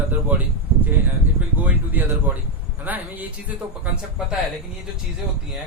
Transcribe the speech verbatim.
Other body, it will go into the other body, है ना। हमें ये चीजें तो कंसेप्ट पता है, लेकिन ये जो चीजें होती हैं